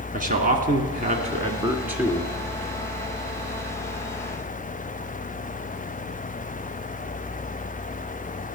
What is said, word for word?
I shall often have to advert to.